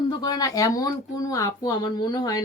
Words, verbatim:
পছন্দ করে না এমন কোনো আপু আমার মনে হয়